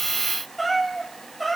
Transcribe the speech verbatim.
(no speech)